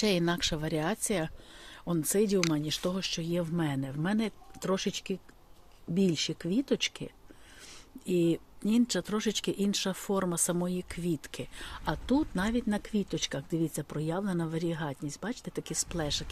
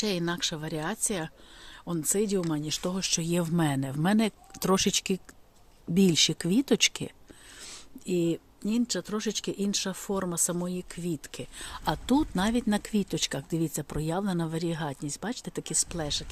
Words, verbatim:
Це інакша варіація онцидіума, ніж того, що є в мене. В мене трошечки більші квіточки і інша, трошечки інша форма самої квітки. А тут навіть на квіточках, дивіться, проявлена варігатність. Бачите, такі сплешики.